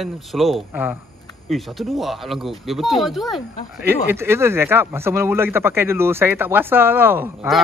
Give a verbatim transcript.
slow. Ah. Eh, satu dua lagu. Dia betul. Oh, tu kan. Ah, itu, itu saya cakap masa mula-mula kita pakai dulu saya tak berasa tau. Oh.